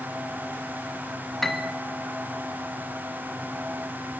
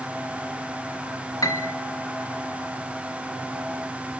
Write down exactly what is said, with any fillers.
(no speech)